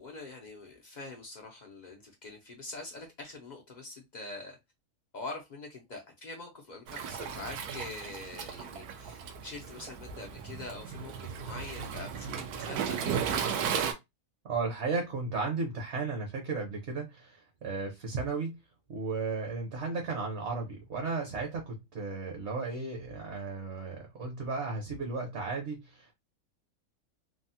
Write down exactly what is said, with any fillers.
وأنا يعني فاهم الصراحة اللي أنت بتتكلم فيه، بس عايز أسألك آخر نقطة بس أنت أو أعرف منّك أنت في موقف قبل كده حصل معاك يعني شِلت مثلًا مادة قبل كده أو في موقف معيّن بقى آه، الحقيقة كنت عندي امتحان أنا فاكر قبل كده آآ في ثانوي، والامتحان ده كان عن العربي، وأنا ساعتها كنت آه، اللي هو إيه، آآ قُلت بقى هاسيب الوقت عادي